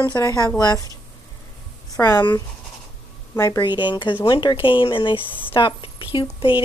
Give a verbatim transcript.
that I have left from my breeding, because winter came and they stopped pupating